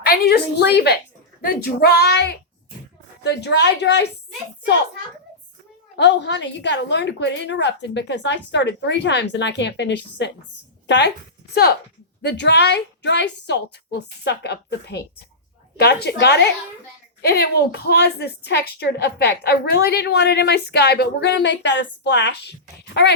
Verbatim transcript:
and you just leave it. The dry, the dry, dry salt. Oh, honey, you got to learn to quit interrupting because I started three times and I can't finish a sentence. Okay? So, the dry, dry salt will suck up the paint. Gotcha? Got it? And it will cause this textured effect. I really didn't want it in my sky, but we're going to make that a splash. All right.